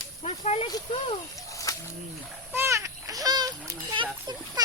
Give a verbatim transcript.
মাছ পাইলে কিছু